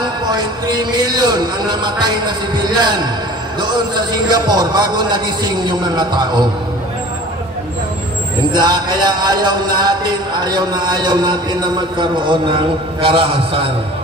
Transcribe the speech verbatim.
one point three million ang namatay na sibilyan doon sa Singapore bago nagising yung mga tao. Hindi, kaya ayaw natin, ayaw na ayaw natin na magkaroon ng karahasan.